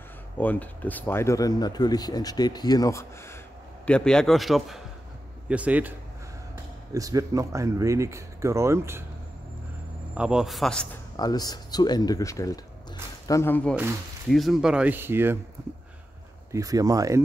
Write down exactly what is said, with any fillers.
Und des Weiteren natürlich entsteht hier noch der Bergerstopp. Ihr seht, es wird noch ein wenig geräumt, aber fast alles zu Ende gestellt. Dann haben wir in diesem Bereich hier die Firma N